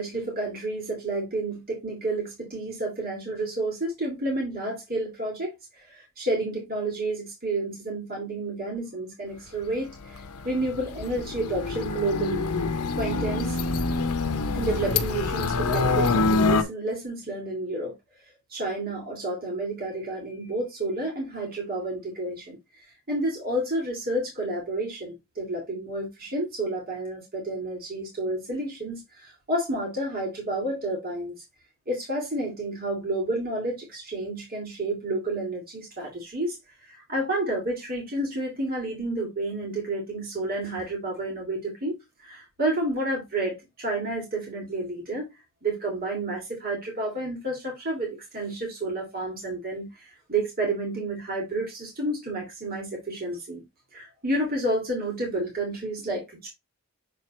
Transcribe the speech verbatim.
especially for countries that lack the technical expertise or financial resources to implement large scale projects. Sharing technologies, experiences, and funding mechanisms can accelerate renewable energy adoption globally. For instance, developing nations could benefit from the lesson- lessons learned in Europe, China, or South America regarding both solar and hydropower integration. And there's also research collaboration, developing more efficient solar panels, better energy storage solutions, or smarter hydropower turbines. It's fascinating how global knowledge exchange can shape local energy strategies. I wonder which regions do you think are leading the way in integrating solar and hydropower innovatively? Well, from what I've read, China is definitely a leader. They've combined massive hydropower infrastructure with extensive solar farms and then they're experimenting with hybrid systems to maximize efficiency. Europe is also notable. Countries like